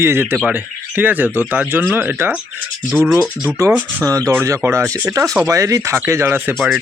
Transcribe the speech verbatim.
দিয়ে যেতে পারে, ঠিক আছে। তো তার জন্য এটা দুটো দুটো দরজা করা আছে। এটা সবাইয়েরই থাকে যারা সেপারেট